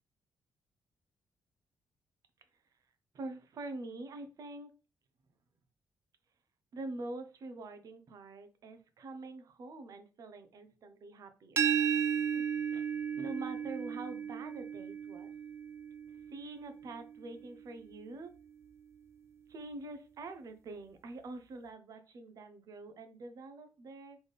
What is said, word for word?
For for me, I think the most rewarding part is coming home and feeling instantly happier. No matter how bad the days was, seeing a pet waiting for you changes everything. I also love watching them grow and develop their